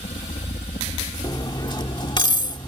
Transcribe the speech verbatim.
(no speech)